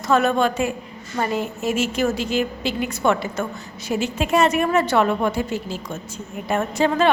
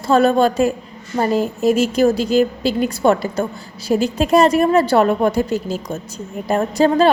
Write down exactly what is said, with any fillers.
স্থলপথে মানে এদিকে ওদিকে পিকনিক স্পটে, তো সেদিক থেকে আজকে আমরা জলপথে পিকনিক করছি। এটা হচ্ছে আমাদের